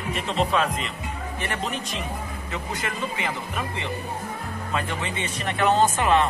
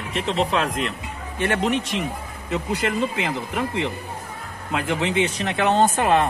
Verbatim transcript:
O que, que eu vou fazer? Ele é bonitinho. Eu puxo ele no pêndulo, tranquilo. Mas eu vou investir naquela onça lá.